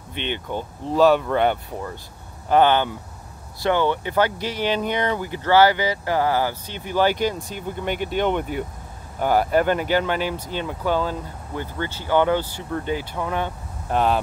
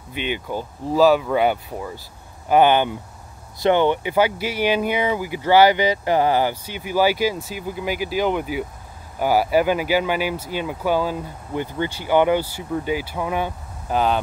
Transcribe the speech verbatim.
vehicle. Love RAV fours. Um, so if I could get you in here, we could drive it, uh, see if you like it, and see if we can make a deal with you. Uh, Evan, again, my name's Ian McClellan with Ritchie Autos Subaru Daytona. Um,